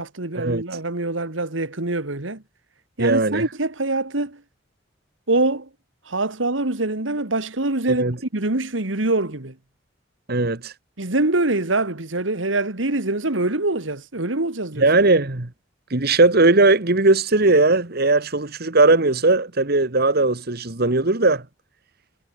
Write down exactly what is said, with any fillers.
haftada bir arıyorlar, Evet. aramıyorlar. Biraz da yakınıyor böyle. Yani Yani. sanki hep hayatı o hatıralar üzerinden ve başkaları üzerinden Evet. yürümüş ve yürüyor gibi. Evet. Biz de mi böyleyiz abi? Biz öyle herhalde değiliz henüz ama öyle mi olacağız? Öyle mi olacağız diyorsun? Yani gidişat öyle gibi gösteriyor ya. Eğer çoluk çocuk aramıyorsa tabii daha da o süreç hızlanıyordur da.